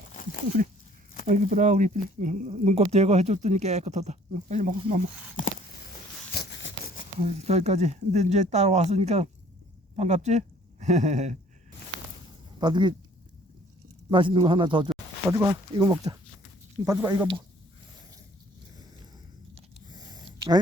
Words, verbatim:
우리 여기 보라 우리 눈곱 제거 해줬더니 깨끗하다. 빨리 먹어 마마. 저기까지. 근데 이제 따라왔으니까 반갑지? 바둑이 맛있는 거 하나 더 줘. 바둑아 이거 먹자. 바둑아 이거 뭐.